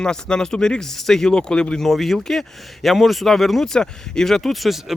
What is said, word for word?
На, на наступний рік з цих гілок, коли будуть нові гілки, я можу сюди вернутися і вже тут щось